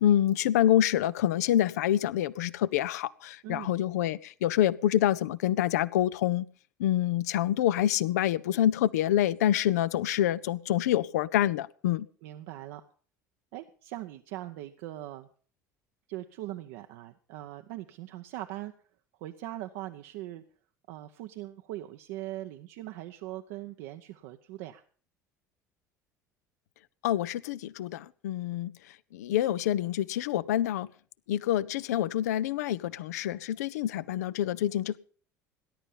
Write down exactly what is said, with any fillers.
嗯，去办公室了，可能现在法语讲得也不是特别好，然嗯。后就会有时候也不知道怎么跟大家沟通。嗯，强度还行吧，也不算特别累，但是呢，总是总总是有活儿干的，嗯。明白了。诶，像你这样的一个就住那么远啊，呃，那你平常下班回家的话，你是，呃，附近会有一些邻居吗？还是说跟别人去合租的呀？哦，我是自己住的。嗯，也有些邻居其实我搬到一个之前我住在另外一个城市，是最近才搬到这个最近这